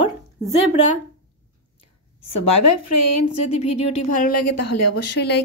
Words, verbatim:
Zebra. So bye bye friends, যদি ভিডিওটি ভালো লাগে তাহলে অবশ্যই লাইক